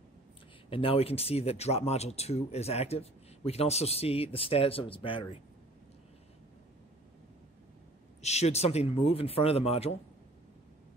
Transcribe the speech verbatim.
And now we can see that drop module two is active. We can also see the status of its battery. Should something move in front of the module,